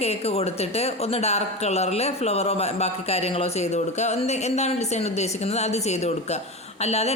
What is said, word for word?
Cake കൊടുത്തിട്ട് ഒന്ന് dark കളറിൽ ഫ്ലവറോ ബാക്കി കാര്യങ്ങളോ ചെയ്ത് കൊടുക്കുക. എന്ത് എന്താണ് ഡിസൈൻ ഉദ്ദേശിക്കുന്നത് അത് ചെയ്ത് കൊടുക്കുക. അല്ലാതെ